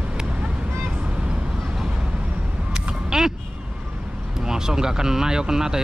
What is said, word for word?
Masuk nggak kena, yuk kena tuh.